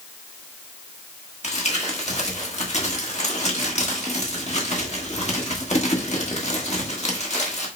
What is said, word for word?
(no speech)